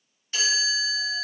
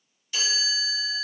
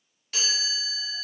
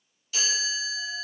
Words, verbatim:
(no speech)